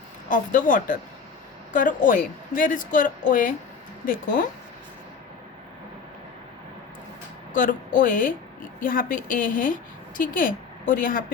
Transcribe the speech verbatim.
of the water. Curve O A. Where is curve O A? देखो curve O A यहाँ पे A है, ठीक है, और यहाँ पे